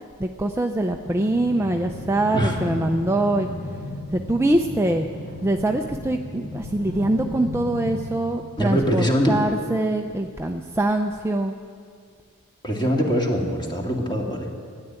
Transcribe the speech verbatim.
de cosas de la prima, ya sabes, que me mandó, y, de, tú viste, de, sabes que estoy así lidiando con todo eso, ya, transportarse, el cansancio. Precisamente por eso estaba preocupado, ¿vale?